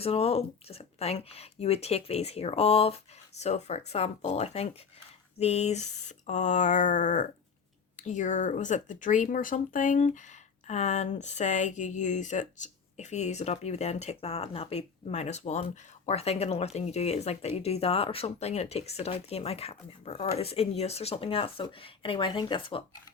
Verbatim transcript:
at all, just a thing, you would take these here off. So for example, I think these are your, was it the Dream or something, and say you use it, if you use it up, you would then take that and that'll be minus one. Or I think another thing you do is like that you do that or something and it takes it out of the game. I can't remember, or it's in use or something like that. So anyway, I think that's what